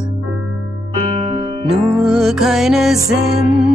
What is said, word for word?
nur keine Sendung.